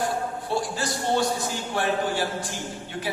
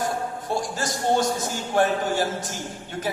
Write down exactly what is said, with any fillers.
for this force is equal to mg. You can